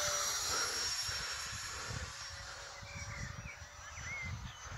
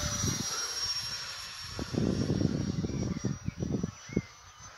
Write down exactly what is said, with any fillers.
(no speech)